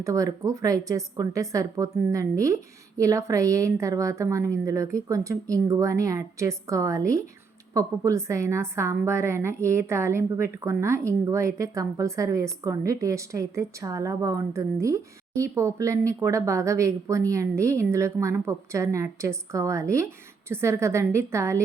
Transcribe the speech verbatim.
అంతవరకు ఫ్రై చేసుకుంటే సరిపోతుందండి. ఇలా ఫ్రై అయిన తర్వాత మనం ఇందులోకి కొంచెం ఇంగువని యాడ్ చేసుకోవాలి. పప్పు పులుసు అయినా సాంబార్ అయినా ఏ తాలింపు పెట్టుకున్నా ఇంగువ అయితే కంపల్సరీ వేసుకోండి. టేస్ట్ అయితే చాలా బాగుంటుంది. ఈ పోపులన్నీ కూడా బాగా వేగిపోనియండి. ఇందులోకి మనం పప్పుచారుని యాడ్ చేసుకోవాలి. చూసారు కదండి, తాలి